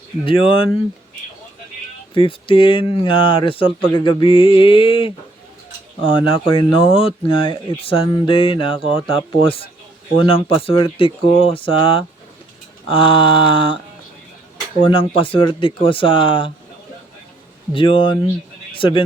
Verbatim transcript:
June fifteen nga result pagagabi. Oh, na ko yung note nga it's Sunday na ako. Tapos unang paswerte ko sa uh, unang paswerte ko sa June seventeen